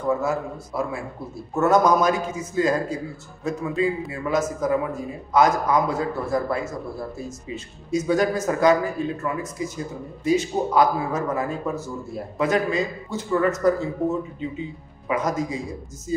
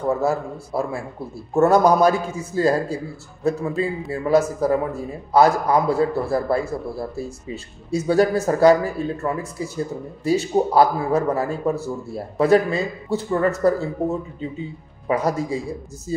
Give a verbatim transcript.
खबरदार न्यूज और मैं हूं कुलदीप। कोरोना महामारी की तीसरी लहर के बीच वित्त मंत्री निर्मला सीतारमण जी ने आज आम बजट दो हज़ार बाईस और दो हज़ार तेईस पेश किया। इस बजट में सरकार ने इलेक्ट्रॉनिक्स के क्षेत्र में देश को आत्मनिर्भर बनाने पर जोर दिया है। बजट में कुछ प्रोडक्ट्स पर इम्पोर्ट ड्यूटी बढ़ा दी गई है, जिससे